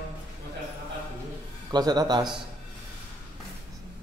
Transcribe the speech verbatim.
Kloset atas.